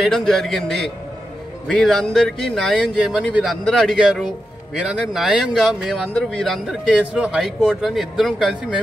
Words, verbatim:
చేయడం జరిగింది. వీరందరికీ న్యాయం చేయమని వీరందరూ అడిగారు. వీరందరూ న్యాయంగా మేమందరూ వీరందరి కేసులో హైకోర్టులో ఇద్దరం కలిసి మేము